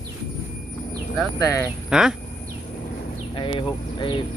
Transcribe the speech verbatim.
แล้วแต่ฮะไอ้หกไอ้